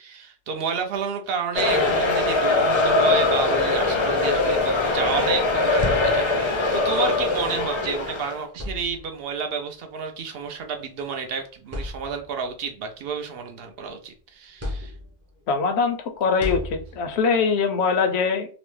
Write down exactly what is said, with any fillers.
তো ময়লা ফেলানোর কারণে হয় বা যাওয়াটাই তো তোমার কি মনে হয় যে মানে বাংলাদেশের এই ময়লা ব্যবস্থাপনার কি সমস্যাটা বিদ্যমান, এটা মানে সমাধান করা উচিত বা কিভাবে সমাধান করা উচিত? সমাধান তো করাই উচিত আসলে। এই যে ময়লা যে